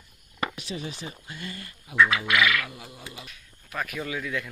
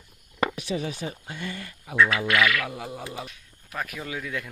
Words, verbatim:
আচ্ছা আচ্ছা আল্লাহ আল্লাহ আল্লাহ আল্লাহ পাখি অলরেডি দেখেন